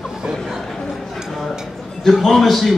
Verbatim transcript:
Uh, diplomacy